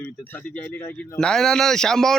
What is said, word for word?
नाही ना ना श्यामभाऊ